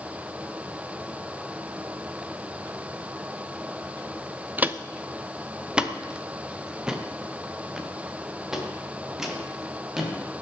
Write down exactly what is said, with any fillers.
(no speech)